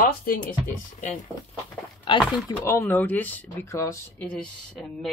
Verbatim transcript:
Last thing is this, and I think you all know this because it is uh, made